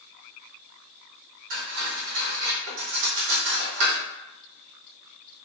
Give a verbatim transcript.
(no speech)